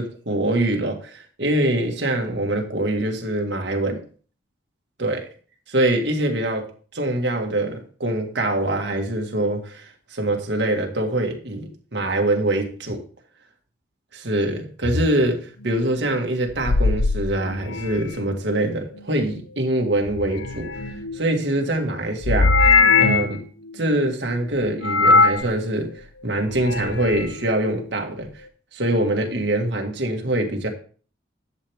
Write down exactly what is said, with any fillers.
国语咯，因为像我们的国语就是马来文，对，所以一些比较重要的公告啊，还是说什么之类的，都会以马来文为主。是，可是比如说像一些大公司啊，还是什么之类的，会以英文为主。所以其实，在马来西亚，呃，这三个语言还算是蛮经常会需要用到的，所以我们的语言环境会比较